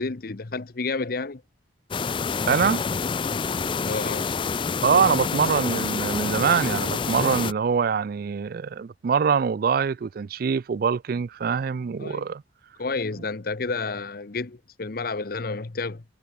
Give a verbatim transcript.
نزلت دخلت فيه جامد يعني. انا اه اه انا بتمرن من من زمان، يعني بتمرن اللي هو يعني بتمرن ودايت وتنشيف وبالكينج، فاهم و... طيب كويس، ده انت كده جيت في الملعب اللي انا محتاجه.